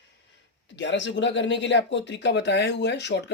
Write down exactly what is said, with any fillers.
ग्यारह से गुना करने के लिए आपको तरीका बताया हुआ है, शॉर्टकट